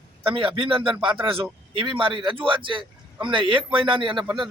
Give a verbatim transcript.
તમે અભિનંદન પાત્ર છો એવી મારી રજૂઆત છે. અમને એક મહિનાની અને પંદર